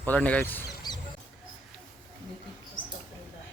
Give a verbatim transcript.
పదండి గైస్.